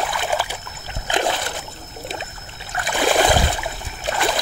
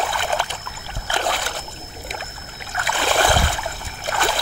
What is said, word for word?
(no speech)